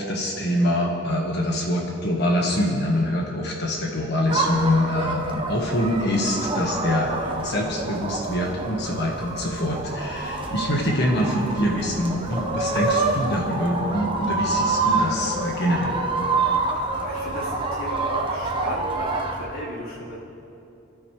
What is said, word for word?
Das Thema äh, oder das Wort globaler Süden. Ja, man hört oft, dass der globale Süden äh, am Aufholen ist, dass der selbstbewusst wird und so weiter und so fort. Ich möchte gerne mal von dir wissen, was denkst du darüber oder wie siehst du das äh, generell? Ich finde das Thema spannend und aktuell, wie du schon